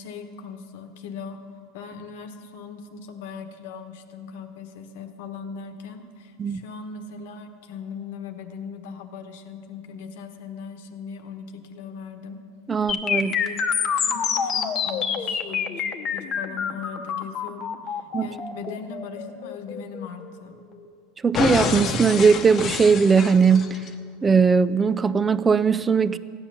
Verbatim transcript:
şey konusu, kilo. Ben üniversite son sınıfta bayağı kilo almıştım K P S S falan derken. Şu an mesela kendimle ve bedenimle daha barışım. Çünkü geçen seneden şimdi on iki kilo verdim. Aa, harika. Bir altmış bir falan o arada geziyorum. Yani bedenimle barıştım ve özgüvenim arttı. Çok iyi yapmışsın. Öncelikle bu şey bile hani e, bunu kafana koymuşsun ve